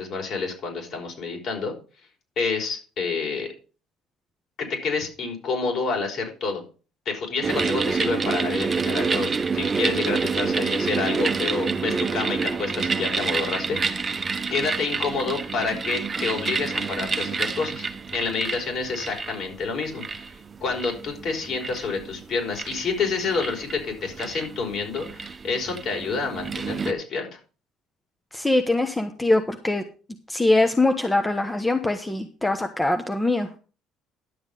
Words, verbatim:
marciales cuando estamos meditando es eh, que te quedes incómodo al hacer todo. Te y ese consejo te sirve para la vida en general, ¿no? Si quieres llegar a descansar y hacer algo, pero ves tu cama y te acuestas y ya te amodorraste, quédate incómodo para que te obligues a parar todas estas cosas. En la meditación es exactamente lo mismo. Cuando tú te sientas sobre tus piernas y sientes ese dolorcito que te estás entumiendo, eso te ayuda a mantenerte despierto. Sí, tiene sentido, porque si es mucho la relajación, pues sí, te vas a quedar dormido.